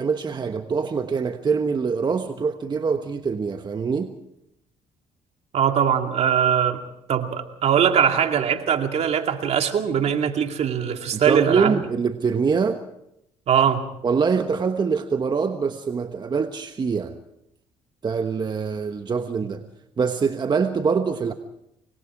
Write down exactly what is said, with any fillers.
تعملش حاجه، بتقف مكانك ترمي الاقراص وتروح تجيبها وتيجي ترميها، فاهمني؟ اه طبعا. آه طب اقول لك على حاجه لعبت قبل كده اللي هي بتاعت الاسهم، بما انك ليك في ال... في ستايل الجافلين الالعاب دي. اللي بترميها، اه. والله دخلت الاختبارات بس ما اتقبلتش فيه يعني، بتاع ال- الجافلين ده، بس اتقبلت برضو في العاب